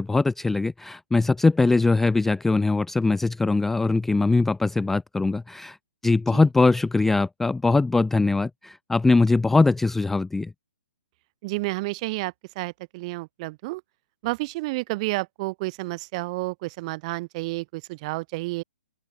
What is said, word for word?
बहुत अच्छे लगे। मैं सबसे पहले जो है अभी जाके उन्हें व्हाट्सएप मैसेज करूँगा और उनकी मम्मी-पापा से बात करूँगा। जी, बहुत-बहुत शुक्रिया आपका, बहुत-बहुत धन्यवाद। आपने मुझे बहुत अच्छे सुझाव दिए। जी, मैं हमेशा ही आपकी सहायता के लिए यहाँ उपलब्ध हूँ। भविष्य में भी कभी आपको कोई समस्या हो, कोई समाधान चाहिए, कोई सुझाव चाहिए